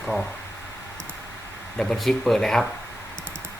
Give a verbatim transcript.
ก็ดับเบิลคลิกเปิดเลยครับ